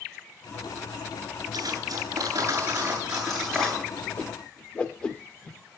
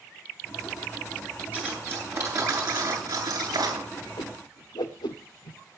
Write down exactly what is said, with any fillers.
(no speech)